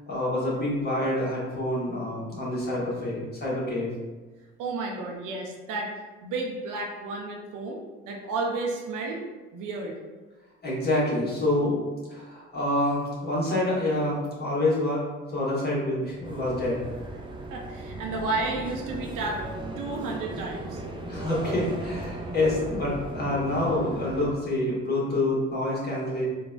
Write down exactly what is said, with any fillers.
uh, was a big wired headphone um, on the cyber fa- cyber cave. Oh my god, yes, that big black one with foam that always smelled weird. Exactly. So uh, one side uh, always worked, so other side will be was dead. And the wire used to be tapped two hundred times. Okay. Yes, but uh, now uh, look, see Bluetooth noise cancellation